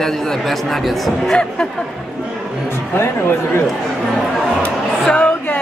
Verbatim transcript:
These are the best nuggets. Was it plain or was it real? So good.